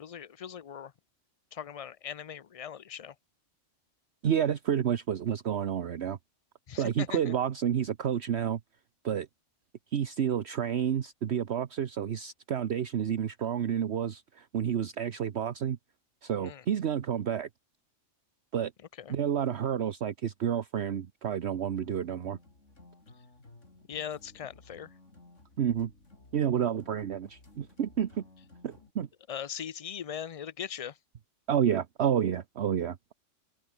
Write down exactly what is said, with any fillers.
Feels like it feels like we're talking about an anime reality show. Yeah, that's pretty much what's what's going on right now. Like he quit boxing, he's a coach now, but he still trains to be a boxer, so his foundation is even stronger than it was when he was actually boxing. So mm. he's gonna come back. But okay. there are a lot of hurdles, like his girlfriend probably don't want him to do it no more. Yeah, that's kind of fair. Mm-hmm. You know, with all the brain damage. uh, C T E, man, it'll get you. Oh, yeah. Oh, yeah. Oh, yeah.